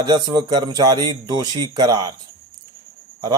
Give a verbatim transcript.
राजस्व कर्मचारी दोषी करार।